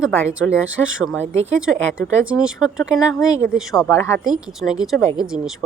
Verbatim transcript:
তো বাড়ি চলে আসার সময় দেখেছো এতটা জিনিসপত্র কেনা হয়ে গেছে, সবার হাতেই কিছু না কিছু ব্যাগের জিনিসপত্র